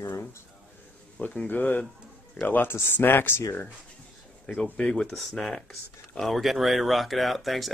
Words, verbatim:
room. Looking good. We got lots of snacks here. They go big with the snacks. Uh, we're getting ready to rock it out. Thanks.